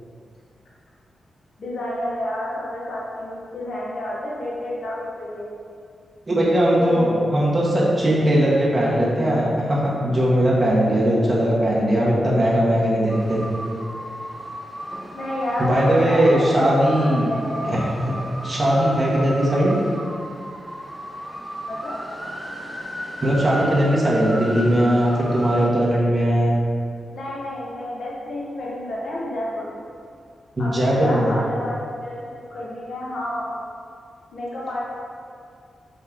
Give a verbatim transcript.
Designer यार तुम्हारे साथ की मुश्किल है क्या रेटेड दाम चाहिए। नहीं भैया, हम तो हम तो सचिन टेलर के पहन लेते हैं। जो मेरा पहन लिया, जो अच्छा लगा पहन लिया, हम इतना महंगा महंगा नहीं देखते। नहीं यार बाय द वे, शादी शादी है किधर की साइड? मतलब मतलब शादी किधर की साइड है? दिल्ली में है या फिर तुम्हारे उत्तराखंड में है? नहीं नहीं नहीं डेस्टिनेशन वेडिंग कर रहे हैं हम जयपुर। अब जयपुर यार में? पार्लर वाली ड्रेस बुक कर ली है हाँ। Makeup artist